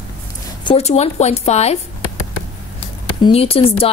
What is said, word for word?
forty-one point five newtons